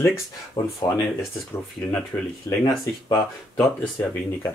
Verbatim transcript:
und vorne ist das Profil natürlich länger sichtbar. Dort ist ja weniger